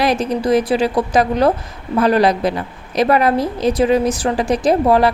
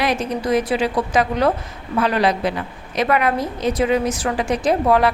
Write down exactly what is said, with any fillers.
এতে কিন্তু এঁচোড়ের কোপ্তাগুলো ভালো লাগবে না। এবার আমি এঁচোড়ের মিশ্রণটা থেকে বল